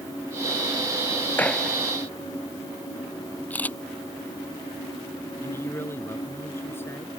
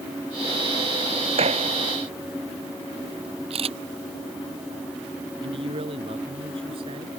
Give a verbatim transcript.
Do you really love me, would you say?